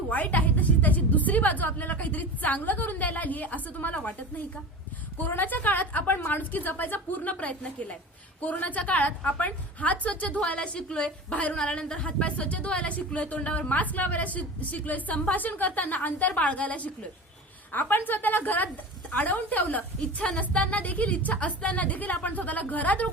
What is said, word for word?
वाईट आहे तशी त्याची दुसरी बाजू आपल्याला काहीतरी चांगलं करून द्यायला आली आहे असं तुम्हाला वाटत नाही का? कोरोनाच्या काळात आपण माणुसकी जपायचा पूर्ण प्रयत्न केलाय. कोरोनाच्या काळात आपण हात स्वच्छ धुवायला शिकलोय, बाहेरून आल्यानंतर हातपाय स्वच्छ धुवायला शिकलोय, तोंडावर मास्क लावायला शिकलोय, संभाषण करताना अंतर बाळगायला शिकलोय. आपण स्वतःला घरात अडवून ठेवलं. इच्छा नसताना देखील, इच्छा असताना देखील आपण स्वतःला घरात